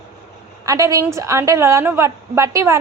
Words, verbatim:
అంటే రింగ్స్ అంటే లను బట్టి